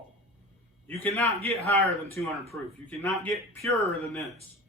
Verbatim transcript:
You cannot get higher than two hundred proof. You cannot get purer than this.